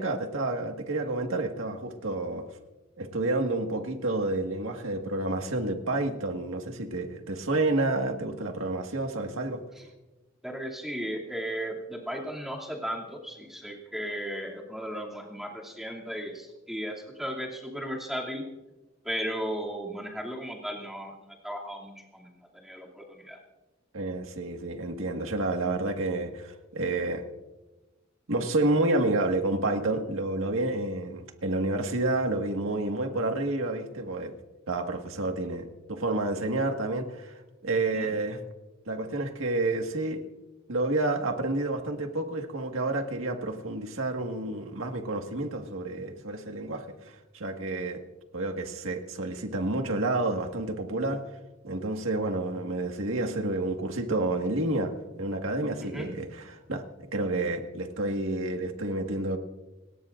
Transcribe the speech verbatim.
Acá te, estaba, te quería comentar que estaba justo estudiando un poquito del lenguaje de programación de Python. No sé si te, te suena, te gusta la programación, ¿sabes algo? Claro que sí, eh, de Python no sé tanto, sí sé que es uno de los lenguajes más recientes y, y he escuchado que es súper versátil, pero manejarlo como tal no, no he trabajado mucho con él, no he tenido la oportunidad. Eh, sí, sí, entiendo. Yo la, la verdad que eh, no soy muy amigable con Python. Lo, lo vi en, en la universidad, lo vi muy, muy por arriba, ¿viste? Porque cada profesor tiene su forma de enseñar también. Eh, la cuestión es que sí, lo había aprendido bastante poco y es como que ahora quería profundizar un- más mi conocimiento sobre, sobre ese lenguaje, ya que veo que se solicita en muchos lados, es bastante popular. Entonces, bueno, me decidí a hacer un cursito en línea en una academia, así Ujú. que nada, creo que le estoy, le estoy metiendo